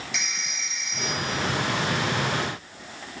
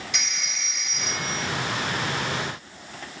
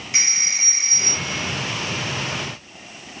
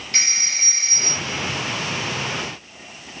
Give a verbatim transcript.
(no speech)